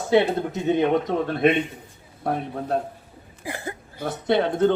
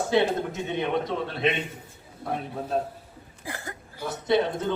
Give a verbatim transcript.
ರಸ್ತೆ ಅಗೆದು ಬಿಟ್ಟಿದ್ದೀರಿ, ಯಾವತ್ತೂ ಅದನ್ನು ಹೇಳಿದ್ದು ನಾನು ಇಲ್ಲಿ ಬಂದಾಗ. ರಸ್ತೆ ಅಗೆದಿರೋ